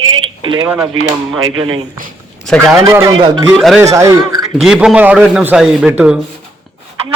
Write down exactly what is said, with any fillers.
లేవనా బియ్యం అయిపోయినాయి. Sir calendar అరే సాయి గీ పొంగల్ ఆర్డర్ పెట్టినాం సాయి బెట్టు.